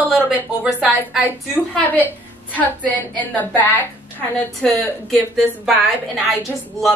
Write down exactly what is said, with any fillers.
a little bit oversized. I do have it tucked in in the back, kind of to give this vibe, and I just love